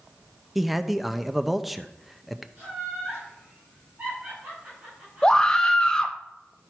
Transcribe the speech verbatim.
He had the eye of a vulture. A